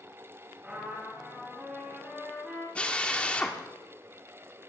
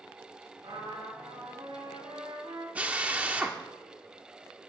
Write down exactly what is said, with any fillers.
(no speech)